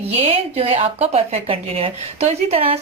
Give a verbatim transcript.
ये जो है आपका परफेक्ट कंटिन्यू है। तो इसी तरह